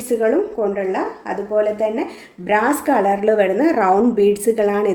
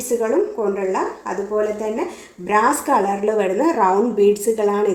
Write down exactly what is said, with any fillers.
ബീഡ്സുകളും കൊണ്ടുള്ള അതുപോലെ തന്നെ ബ്രാസ് കളറിൽ വരുന്ന റൗണ്ട് ബീഡ്സുകളാണ്